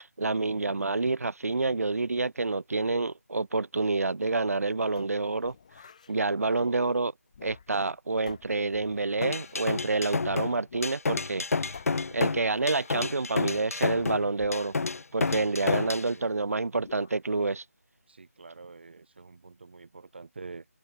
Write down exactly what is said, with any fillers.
Lamine Yamal y Rafinha, yo diría que no tienen oportunidad de ganar el Balón de Oro. Ya el Balón de Oro está o entre Dembélé o entre Lautaro Martínez, porque el que gane la Champions para mí debe ser el Balón de Oro, porque vendría ganando el torneo más importante de clubes. Sí, claro, eh, ese es un punto muy importante